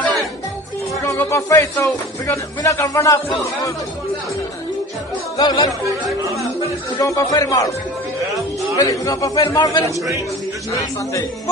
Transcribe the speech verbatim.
We're gonna go buffet, so we're gonna we're not gonna run out. Look, look, we're going buffet tomorrow. Really, we're going buffet tomorrow, really?